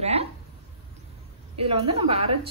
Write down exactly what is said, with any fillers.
இதுல வந்து நம்ம அரைச்சு